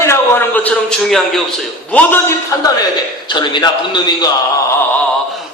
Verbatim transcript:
라고 하는 것처럼 중요한 게 없어요. 뭐든지 판단해야 돼. 저놈이 나쁜 놈인가,